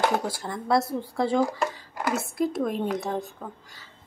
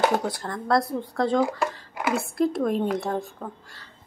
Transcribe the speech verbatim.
बाकी कुछ खाना, बस उसका जो बिस्किट वही मिलता है उसको।